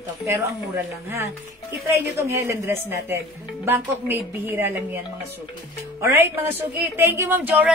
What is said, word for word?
Pero ang mura lang ha. I-try nyo tong Helen dress natin. Bangkok made, bihira lang yan mga suki. Alright mga suki, thank you Ma'am Jora.